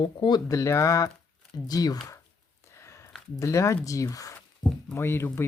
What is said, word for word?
Для дів. Для дів. Мої любимі.